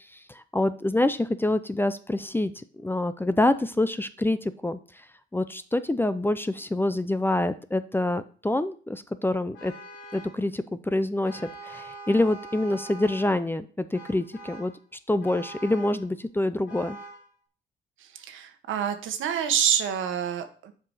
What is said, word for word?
А вот знаешь, я хотела тебя спросить, а, когда ты слышишь критику, вот что тебя больше всего задевает? Это тон, с которым эт эту критику произносят, или вот именно содержание этой критики? Вот что больше? Или, может быть, и то, и другое? А, ты знаешь, э